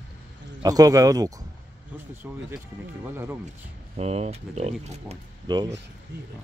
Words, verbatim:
A koga je odvukao? Došli su ovi dečki neki, valjda Romnići. Da je njihov konj. Dobro.